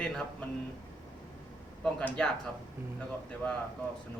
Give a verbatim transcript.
เล่นครับมันป้องกันยากครับแล้วก็แต่ว่าก็สนุก